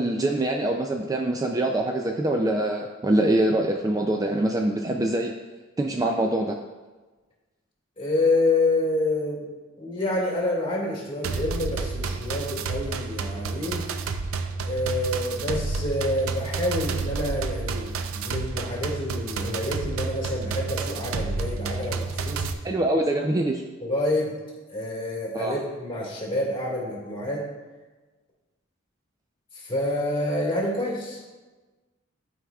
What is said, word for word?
الجيم يعني، او مثلا بتعمل مثلا رياضه او حاجه زي كده، ولا ولا ايه رايك في الموضوع ده؟ يعني مثلا بتحب ازاي تمشي مع الموضوع ده؟ آه، يعني انا عامل اشتراك جيم بس مش واخد قوي عليه. آه، بس آه، بحاول ان انا يعني من الحاجات من هواياتي ان انا مثلا بحب اسوق عجل، جايب عجله مخصوص حلو قوي، ده جميل. قريب. آه، الف اه. مع الشباب، اعمل مجموعات. ف يعني كويس.